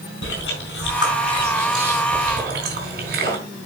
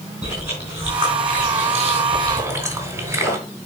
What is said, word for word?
(no speech)